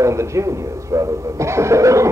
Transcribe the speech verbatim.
And the juniors rather than